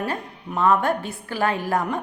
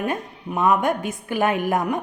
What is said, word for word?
மாவை விஸ்கெலாம் இல்லாமல்